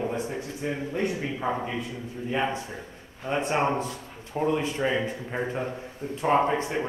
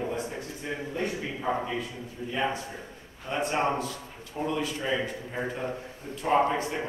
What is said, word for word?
ballistics, it's in laser beam propagation through the atmosphere. Now that sounds totally strange compared to the topics that we're